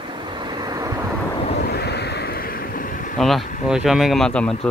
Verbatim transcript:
好了，我下面干嘛咱们做。